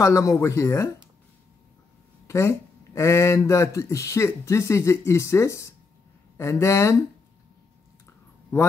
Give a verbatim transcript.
column over here. Okay, and uh, here, this is the E S I S, and then